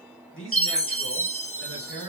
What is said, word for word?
These natural and apparent